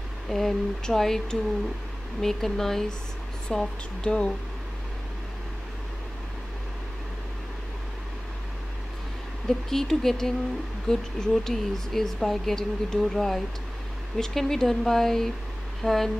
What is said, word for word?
and try to make a nice soft dough. The key to getting good rotis is by getting the dough right, which can be done by hand